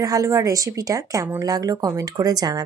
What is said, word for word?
হালুয়ার রেসিপিটা কেমন লাগলো কমেন্ট করে জানাবেন।